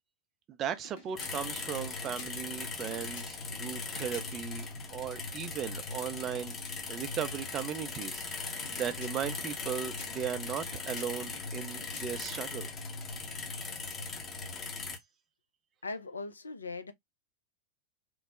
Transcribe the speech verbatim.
That support comes from family, friends, group therapy, or even online recovery communities that remind people they are not alone in their struggle. I've also read